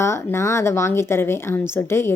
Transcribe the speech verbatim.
நான் அதை வாங்கி தருவேன் அப்படின்னு சொல்லிட்டு